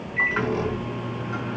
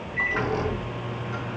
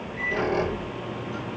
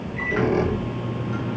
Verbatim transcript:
(no speech)